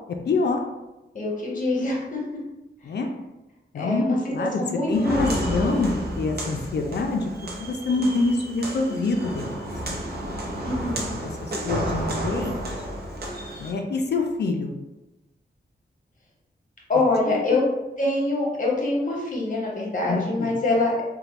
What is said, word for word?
É pior. Eu que o diga. Né. É Então, uma claro, situação você tem muito razão de ter essa ansiedade, porque você não tem isso resolvido dentro de Uhum. você. Essas coisas de lei, né. E seu filho? Ele te Olha, eu tenho eu tenho uma filha, na verdade, mas Uhum. ela